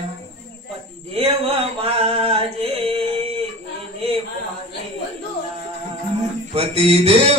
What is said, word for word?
पतिदेव माझे पतिदेव